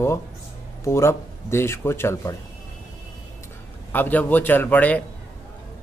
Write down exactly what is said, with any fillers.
वो पूरब देश को चल पड़े। अब जब वो चल पड़े